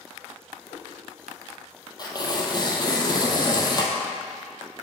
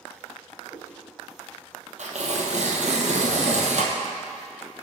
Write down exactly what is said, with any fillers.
(no speech)